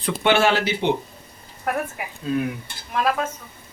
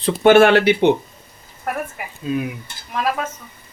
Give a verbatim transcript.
Super झालं दीपू. खरंच काय? हम्म मनापासून